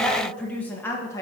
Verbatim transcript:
produce an appetite